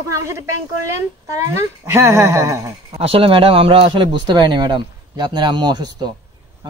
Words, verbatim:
তখন আমার সাথে প্র্যাঙ্ক করলেন তারা না? হ্যাঁ হ্যাঁ হ্যাঁ হ্যাঁ আসলে ম্যাডাম আমরা আসলে বুঝতে পারিনি ম্যাডাম যে আপনার আম্মু অসুস্থ।